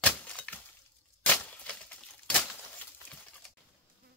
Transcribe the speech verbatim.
(no speech)